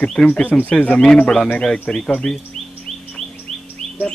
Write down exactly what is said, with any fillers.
कृत्रिम किस्म से ज़मीन बढ़ाने का एक तरीका भी है।